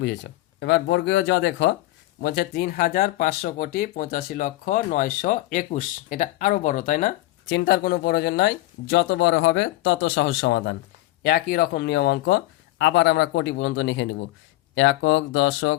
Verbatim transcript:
বুঝেছো? এবার বর্গীয় জ দেখো, বলছে তিন হাজার পাঁচশো কোটি পঁচাশি লক্ষ নয়শো একুশ। এটা আরও বড়, তাই না? চিন্তার কোনো প্রয়োজন নাই, যত বড় হবে তত সহজ সমাধান। একই রকম নিয়মাঙ্ক আবার আমরা কোটি পর্যন্ত লিখে নেব। একক, দশক,